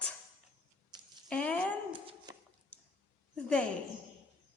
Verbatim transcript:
and they.